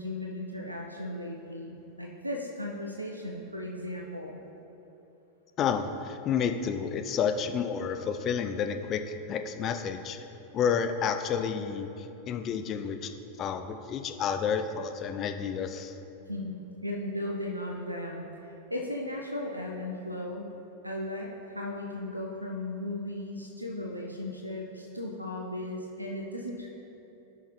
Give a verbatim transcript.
human interaction lately, like this conversation, for example. Huh, me too. It's such more fulfilling than a quick text message. We're actually engaging with uh, with each other thoughts and ideas. Hmm. And building on them. It's a natural ebb and flow. I like how we can go from movies to relationships to hobbies, and it doesn't